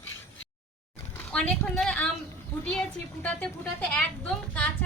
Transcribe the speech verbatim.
অনেকক্ষণ ধরে আম ফুটিয়েছি, ফুটাতে ফুটাতে একদম কাঁচা